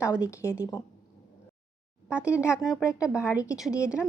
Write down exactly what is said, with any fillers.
তাও দেখিয়ে দিব। পাতিলের ঢাকনার উপর একটা ভারী কিছু দিয়ে দিলাম